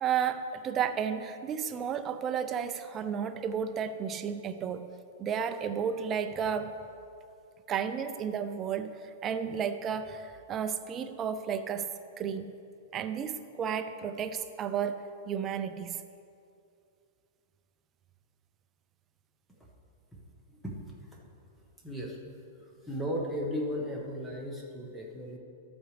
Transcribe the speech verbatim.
Uh, to the end, these small apologies are not about that machine at all. They are about like a kindness in the world and like a, uh speed of like a scream. And this quiet protects our humanities. Yes, not everyone applies to technology.